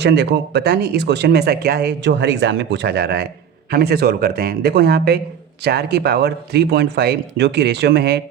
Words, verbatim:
Question देखो, पता नहीं इस क्वेश्चन में ऐसा क्या है जो हर एग्जाम में पूछा जा रहा है। हम इसे सोल्व करते हैं। देखो यहाँ पे चार की पावर थ्री पॉइंट फाइव जो कि रेशियो में है